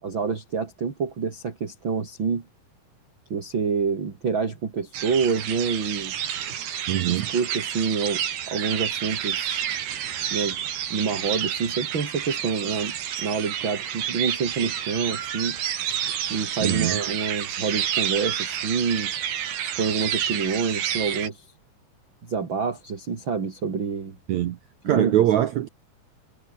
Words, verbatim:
as aulas de teatro têm um pouco dessa questão, assim, que você interage com pessoas, né, e Uhum. discute, assim, al- alguns assuntos, né, numa roda, assim, sempre tem essa questão na, na aula de teatro, que todo mundo senta no chão, assim, e faz uma, Uhum. umas rodas de conversa, assim, põe algumas opiniões, assim, alguns desabafos, assim, sabe, sobre Sim. Cara, vida, eu assim. acho